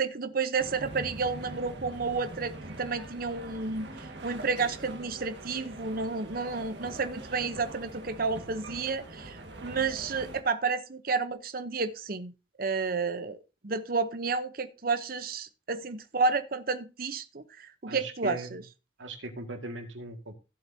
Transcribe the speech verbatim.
que depois dessa rapariga ele namorou com uma outra que também tinha um, um emprego, acho que administrativo, não, não, não sei muito bem exatamente o que é que ela fazia, mas epá, parece-me que era uma questão de ego, sim. Uh, da tua opinião, o que é que tu achas assim de fora, contando disto, o que acho é que tu que achas? É, acho que é completamente um